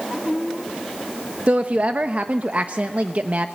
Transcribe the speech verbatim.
So if you ever happen to accidentally get mad